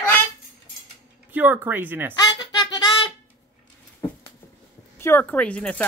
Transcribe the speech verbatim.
Pure craziness. Pure craziness.